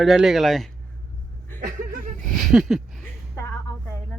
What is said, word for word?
ได้เลขอะไรแต่เอาเอาแต่นั่น